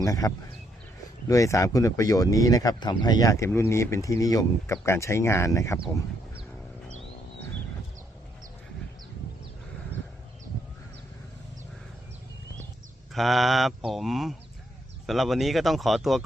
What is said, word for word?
นะครับด้วยสามคุณประโยชน์นี้นะครับทำให้หญ้าเทียมรุ่นนี้เป็นที่นิยมกับการใช้งานนะครับผมครับผมสำหรับวันนี้ก็ต้องขอตัว